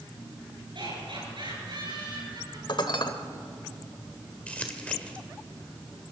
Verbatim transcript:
(no speech)